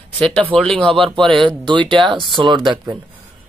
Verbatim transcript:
সেটটা ফোল্ডিং হবার পরে দুইটা স্লট দেখবেন।